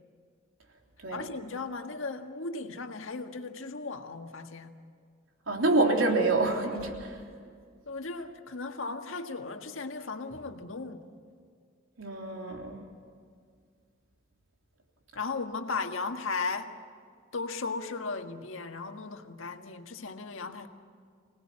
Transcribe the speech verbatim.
而对。且你知道吗？那个屋顶上面还有这个蜘蛛网，我发现。啊，那我们这儿没有。你这，我就可能房子太久了，之前那个房东根本不动。嗯，然后我们把阳台都收拾了一遍，然后弄得很干净。之前那个阳台